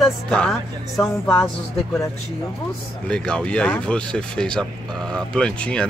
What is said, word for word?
Tá? São vasos decorativos. Legal. E tá? Aí você fez a, a plantinha,